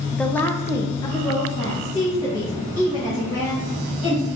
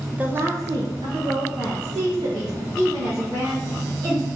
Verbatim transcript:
The last week of the World Cup seems to be, even as a grand... In